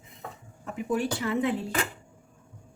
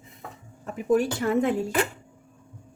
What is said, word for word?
आपली पोळी छान झालेली आहे.